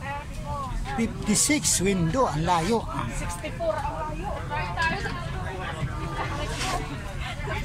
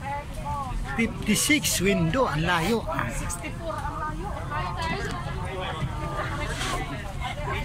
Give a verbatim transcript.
fifty-six window, ang layo. sixty-four ang layo.